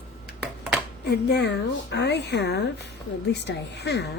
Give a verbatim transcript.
And now I have, well, at least I have,